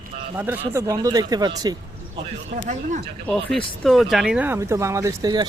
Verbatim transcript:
মাদ্রাসা তো বন্ধ দেখতে পাচ্ছি। অফিস খোলা থাকবে না? অফিস তো জানি না, আমি তো বাংলাদেশ থেকে